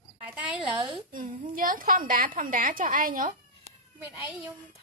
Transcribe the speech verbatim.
Tại tay lử. Ừ, nhớ thom đá thom đá cho ai nhớ. Mình ấy dùng